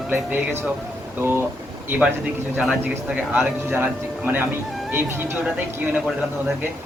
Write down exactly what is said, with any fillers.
Reply পেয়ে গেছো। তো এবার যদি কিছু জানার জিজ্ঞেস থাকে, আরও কিছু জানার মানে আমি এই ভিডিওটাতে কিউ এন এ করে দিলাম তোমাদেরকে।